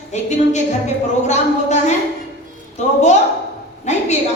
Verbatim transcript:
एक दिन उनके घर पे प्रोग्राम होता है तो वो नहीं पिएगा।